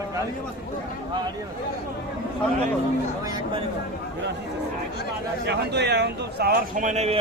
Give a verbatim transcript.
এখন তো এখন তো চাওয়ার সময় নেই।